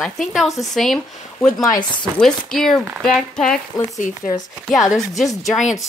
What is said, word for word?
I think that was the same with my Swiss Gear backpack. Let's see if there's... Yeah, there's just giant